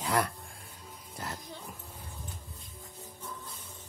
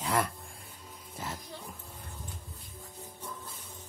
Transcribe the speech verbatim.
ya.